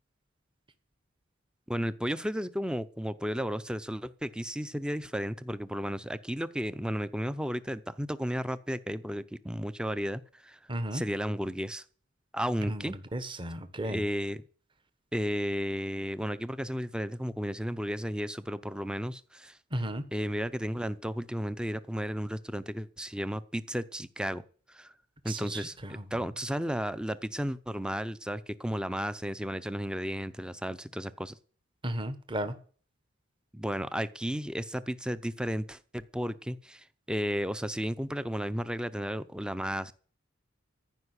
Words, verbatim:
Bueno, el pollo frito es como, como el pollo a la bróster, solo que aquí sí sería diferente, porque por lo menos aquí lo que, bueno, mi comida favorita de tanto comida rápida que hay, porque aquí hay como mucha variedad, Ujú. sería la hamburguesa. Aunque, Hamburguesa, ok. eh, eh, bueno, aquí porque hacemos diferentes como combinación de hamburguesas y eso, pero por lo menos, Ujú. eh, mira que tengo el antojo últimamente de ir a comer en un restaurante que se llama Pizza Chicago. Pizza Entonces, eh, Chicago. tal- tú sabes la, la pizza normal, sabes que es como la masa, encima le echan los ingredientes, la salsa y todas esas cosas. Ujú, claro. Bueno, aquí esta pizza es diferente porque, eh, o sea, si bien cumple como la misma regla de tener la masa